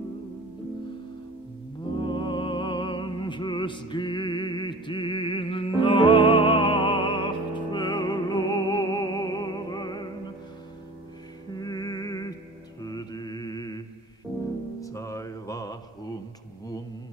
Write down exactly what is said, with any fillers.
Manches geht in Nacht verloren, hüte dich, sei wach und munter.